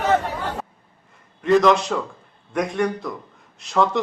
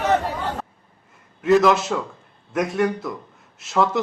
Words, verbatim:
প্রিয় দর্শক, দেখলেন তো শত